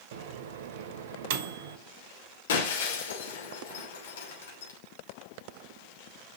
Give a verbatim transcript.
(no speech)